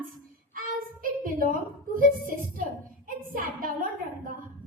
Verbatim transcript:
as it belonged to his sister and sat down on Ranga.